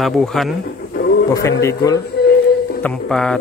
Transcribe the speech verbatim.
Pelabuhan Bovendigul, tempat